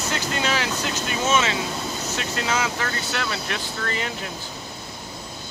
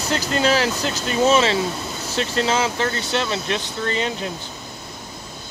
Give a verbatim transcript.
sixty-nine sixty-one and sixty-nine thirty-seven, just three engines.